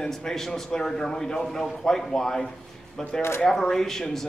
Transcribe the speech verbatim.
In spatial scleroderma, we don't know quite why, but there are aberrations